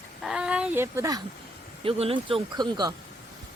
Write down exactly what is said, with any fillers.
아 예쁘다. 요거는 좀 큰 거.